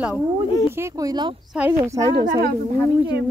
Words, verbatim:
Ui, khét quỳ lắm. Xoay rồi, xoay rồi, xoay rồi.